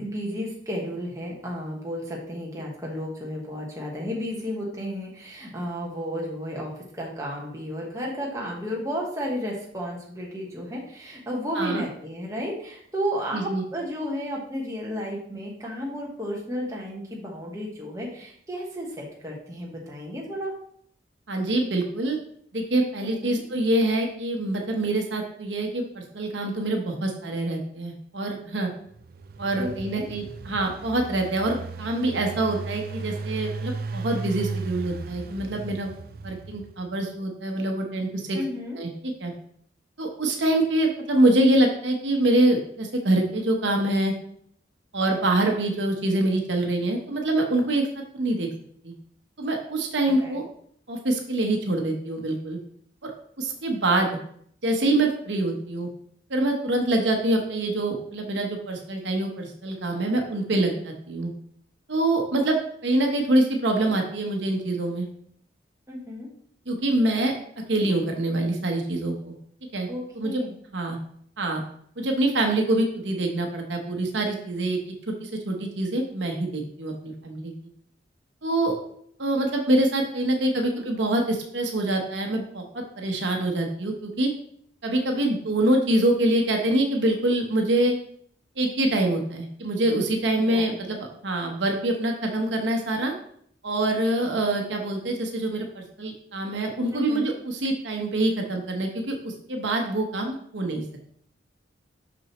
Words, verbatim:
Busy schedule है अ, बोल सकते हैं कि आजकल लोग जो है बहुत ज़्यादा ही बिज़ी होते हैं। अ, वो जो है ऑफ़िस का काम भी और घर का काम भी और बहुत सारी रिस्पॉन्सिबिलिटी जो है अ, वो भी हाँ, रहती है, राइट? तो आप जी। अ, जो है अपने रियल लाइफ़ में काम और पर्सनल टाइम की बाउंड्री जो है कैसे सेट करती हैं बताएँगे थोड़ा? हाँ जी, बिल्कुल। देखिए, पहली हुँ, चीज़ हुँ। तो ये है कि मतलब मेरे साथ तो ये है कि पर्सनल काम तो मेरे बहुत सारे रहते हैं और हाँ, और कहीं न ओके। कहीं हाँ, बहुत रहते हैं और काम भी ऐसा होता है कि जैसे मतलब बहुत बिज़ी शेड्यूल होता है कि मतलब मेरा वर्किंग आवर्स जो होता है मतलब वो टेन टू सिक्स हुँ, हुँ। होता है, ठीक है? तो उस टाइम पे मतलब मुझे ये लगता है कि मेरे जैसे घर के जो काम हैं और बाहर भी जो चीज़ें मेरी चल रही हैं, तो मतलब मैं उनको एक साथ तो नहीं देख सकती। तो मैं उस टाइम राइट। को ऑफ़िस के लिए ही छोड़ देती हूँ बिल्कुल। और उसके बाद जैसे ही मैं फ्री होती हूँ, फिर मैं तुरंत लग जाती हूँ अपने ये जो मतलब मेरा जो पर्सनल टाइम है, वो पर्सनल काम है, मैं उन पे लग जाती हूँ। तो मतलब कहीं न कहीं थोड़ी-सी प्रॉब्लम आती है मुझे इन चीज़ों में, हुँ, हुँ। क्योंकि मैं अकेली हूँ करने वाली सारी चीज़ों को, ठीक है? तो ओके। मुझे हाँ, हाँ, मुझे अपनी फैमिली को भी खुद ही देखना पड़ता है, पूरी सारी चीज़ें, एक-एक छोटी से छोटी चीज़ें मैं ही देखती हूँ अपनी फैमिली की। तो अ, मतलब मेरे साथ कहीं न कहीं कभी-कभी बहुत स्ट्रेस हो जाता है, मैं बहुत परेशान हो जाती हूँ क्योंकि कभी-कभी दोनों चीज़ों के लिए कहते नहीं है कि बिल्कुल मुझे एक ही टाइम होता है कि मुझे उसी टाइम में राइट। मतलब हाँ, वर्क भी अपना ख़त्म करना है सारा और अ, क्या बोलते हैं जैसे जो मेरे पर्सनल काम है, उनको हुँ, भी मुझे हुँ। उसी टाइम पे ही ख़त्म करना है क्योंकि उसके बाद वो काम हो नहीं सकते।